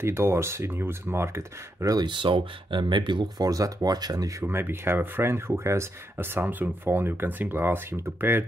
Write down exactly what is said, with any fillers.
fifty dollars in used market, really. So uh, maybe look for that watch, and if you maybe have a friend who has a Samsung phone, you can simply ask him to pair it